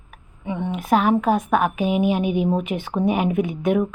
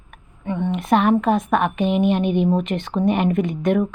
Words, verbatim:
Sam కాస్త అక్కినేని అని remove చేసుకుంది అండ్ వీళ్ళిద్దరూ